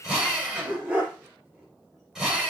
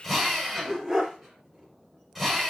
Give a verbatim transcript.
(no speech)